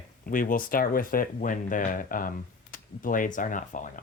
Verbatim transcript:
We will start with it when the um, blades are not falling off.